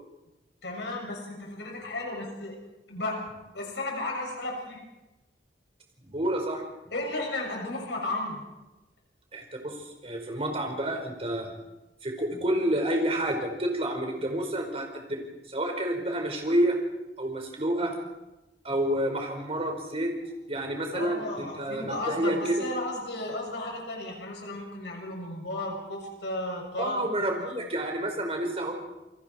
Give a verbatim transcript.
تمام، بس انت فكرتك حلوه، بس بقى بس انا في حاجه اسالك فيها. قول يا صاحبي. ايه اللي احنا نقدمه في مطعمنا؟ انت بص في المطعم بقى، انت في كل اي حاجه بتطلع من الجاموسه انت هتقدمها، سواء كانت بقى مشويه او مسلوقه او محمره بزيت، يعني مثلا انت قصدي بس انا قصدي قصدي حاجه ثانيه، احنا مثلا ممكن نعمله ممبار، كفته، طرب. اه ما انا بقول لك يعني مثلا ما لسه اهو